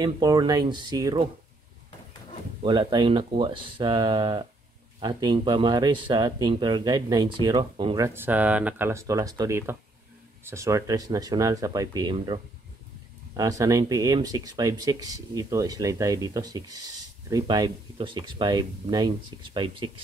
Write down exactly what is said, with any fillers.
M four ninety. Wala tayong nakuha sa ating pamaris sa ating per guide ninety. Congrats sa nakalasto-lasto dito sa Swertres National sa five P M draw. Uh, sa nine P M six fifty-six, ito slide tayo dito six thirty-five, ito six fifty-nine, six fifty-six.